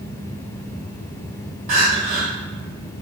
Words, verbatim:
(no speech)